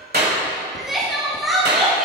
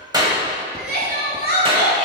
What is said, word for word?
(no speech)